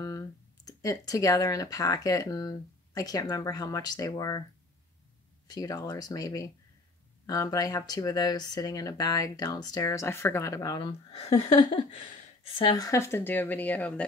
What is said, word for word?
um, it together in a packet, and I can't remember how much they were, a few dollars maybe. Um, but I have two of those sitting in a bag downstairs. I forgot about them. So I'll have to do a video of